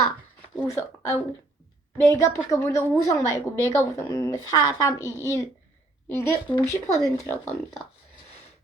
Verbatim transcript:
우성, 아, 메가 포켓몬은 우성 말고 메가 우성 사, 삼, 이, 일 이게 오십 퍼센트라고 합니다.